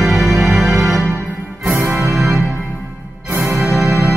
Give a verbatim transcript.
(no speech)